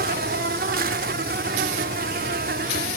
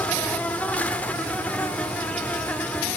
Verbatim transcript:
(no speech)